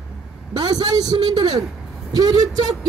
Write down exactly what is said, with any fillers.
마산 시민들은 비리적